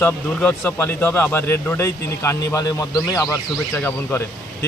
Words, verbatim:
সব দুর্গা উৎসব পালিত হবে। আবার রেড রোডেই তিনি কার্নিভালের মাধ্যমে আবার শুভেচ্ছা জ্ঞাপন করেন।